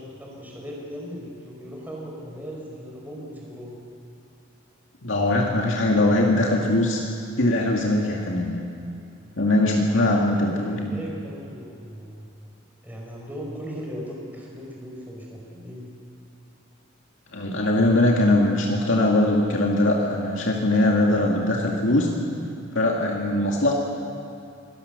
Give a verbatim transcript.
كان من الشباب يا ابني بيروحوا ياخدوا المدارس بيضربوهم ويسجنوهم. ضاعت ما فيش حاجه، لو هي بتدخل فلوس اكيد الاهلي والزمالك يهتموا. لما هي مش مقنعه ان انت بتقول كده. طبيعي الكلام ده يعني عندهم كل الرياضات بتستخدم فلوس ومش مهتمين. انا بيني وبينك انا مش مقتنع برضه بالكلام ده، لا انا شايف ان هي رياضه لما بتدخل فلوس فلا يعني مصلحه.